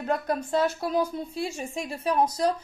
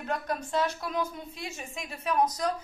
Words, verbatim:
bloc comme ça, je commence mon fil, j'essaye de faire en sorte